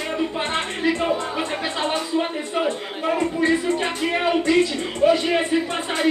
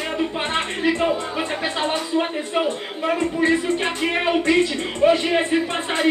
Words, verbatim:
do Pará, então você presta logo sua atenção. Mano, por isso que aqui é o beat. Hoje esse passarinho